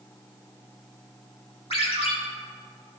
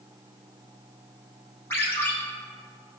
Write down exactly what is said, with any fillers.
(no speech)